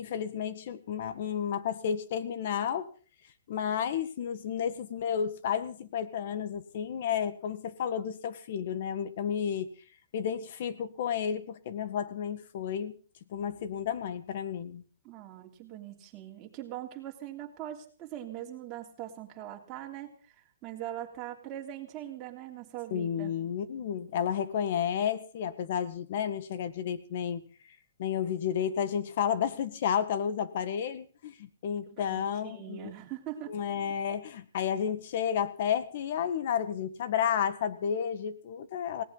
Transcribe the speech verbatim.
infelizmente, uma, uma paciente terminal, mas nos, nesses meus quase cinquenta anos, assim, é como você falou do seu filho, né? Eu, eu me, me identifico com ele, porque minha avó também foi, tipo, uma segunda mãe para mim. Ah, que bonitinho. E que bom que você ainda pode, assim, mesmo da situação que ela tá, né? Mas ela tá presente ainda, né, na sua vida. Sim, ela reconhece, apesar de, né, não enxergar direito nem, nem ouvir direito, a gente fala bastante alto, ela usa aparelho. Então, é, aí a gente chega perto e aí na hora que a gente abraça, beija e tudo, ela